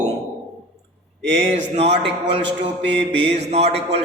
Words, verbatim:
A is not equals to P, B is not equals